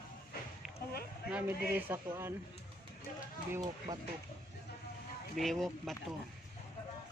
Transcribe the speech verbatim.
Nami diri sa kuan. Biwok bato. Biwok bato.